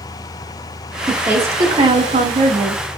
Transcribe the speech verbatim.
He placed the crown upon her head